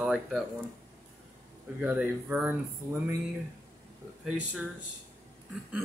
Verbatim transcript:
I like that one. We've got a Vern Fleming for the Pacers.